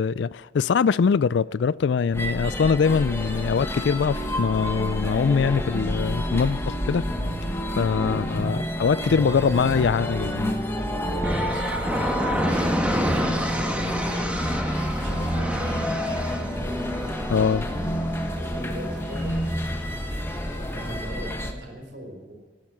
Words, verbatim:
يعني الصراحه بشاميل جربت جربت ما يعني اصلا انا دايما يعني اوقات كتير بقف مع مع امي يعني في ال- في المطبخ كده. ف اوقات كتير بجرب معاها اي حاجه يعني. اه. يعني ما كانتش مكلفة